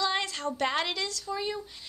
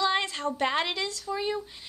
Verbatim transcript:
realize how bad it is for you?